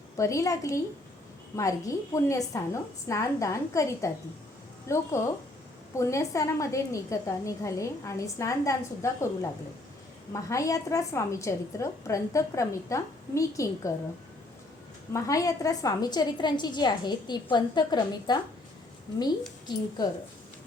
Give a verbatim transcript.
परी लागली मार्गी पुण्यस्थान स्नानदान करीताती. लोक पुण्यस्थानामध्ये निघता निघाले आणि स्नानदानसुद्धा करू लागले. महायात्रा स्वामीचरित्र पंथक्रमिता मी किंकर. महायात्रा स्वामीचरित्रांची जी आहे ती पंथक्रमिता मी किंकर